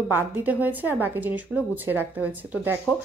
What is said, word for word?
বাদ দিতে হয়েছে আর বাকি জিনিসগুলো গুছিয়ে রাখতে হয়েছে। তো দেখো